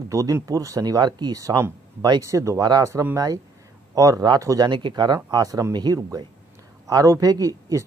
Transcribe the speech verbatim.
दो दिन पूर्व शनिवार की शाम बाइक से दोबारा आश्रम में आए और रात हो जाने के कारण आश्रम में ही रुक गए। आरोप है कि इस